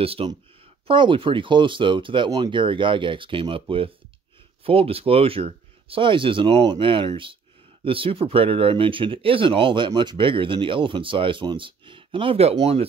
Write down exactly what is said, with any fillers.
system. Probably pretty close, though, to that one Gary Gygax came up with. Full disclosure, size isn't all that matters. The Super Predator I mentioned isn't all that much bigger than the elephant-sized ones, and I've got one that's